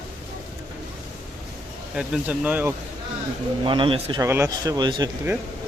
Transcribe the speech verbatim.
Adventure নয় ও মানামি আজকে সকালে আসছে বরিশাল থেকে।